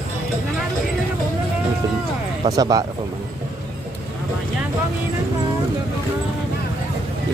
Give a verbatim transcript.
นี่เป็นปลาซาบะครับผม